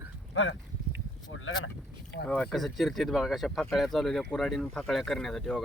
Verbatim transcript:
बघा ओढलं का ना, बघा कसं चिरतेत, बघा कशा फाकड्या चालू त्या कुऱ्हाडीनं फाकड्या करण्यासाठी. बघा